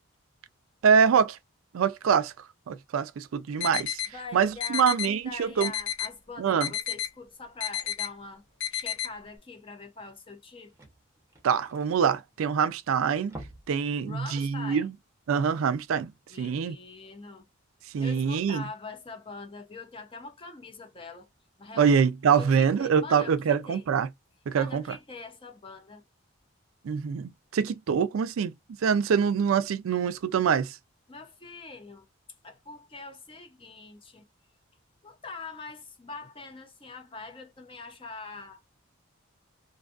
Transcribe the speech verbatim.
É rock, rock clássico. Rock clássico eu escuto demais. Vai, Mas e, a, e ultimamente eu daí tô. a- as bandas que Ah, você escuta, só pra eu dar uma checada aqui pra ver qual é o seu tipo? tá, vamos lá. Tem o Rammstein, tem Dio. Rammstein. Aham, Rammstein. Sim, Menino, eu sim. escutava essa banda, viu? Eu tenho até uma camisa dela. Mas Olha eu, aí, tá eu vendo? quitei, Eu, mano, tá, eu eu quero quitei. comprar. Eu quero Mano, eu comprar. quitei essa banda. Uhum. Você quitou? Como assim? Você, você não, não, assi- não escuta mais? Meu filho, é porque é o seguinte, não tá mais batendo assim a vibe. Eu também acho a,